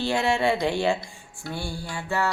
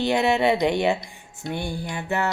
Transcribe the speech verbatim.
ಸ್ನೇಹದ